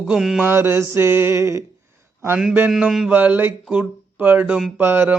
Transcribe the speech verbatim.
அரசே அன்பென்னும் வலைக்குட்படும் பரம்